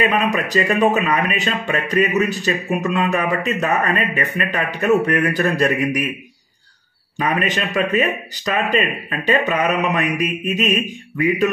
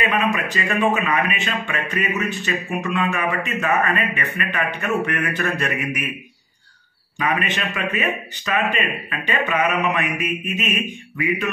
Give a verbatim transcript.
మనం ప్రత్యేకంగా ఒక నామినేషన్ ప్రక్రియ గురించి చెప్పుకుంటున్నాం కాబట్టి ద అనే డెఫినెట్ ఆర్టికల్ ఉపయోగించడం జరిగింది. నామినేషన్ ప్రక్రియ స్టార్టెడ్ అంటే ప్రారంభమైంది. ఇది వీటిలో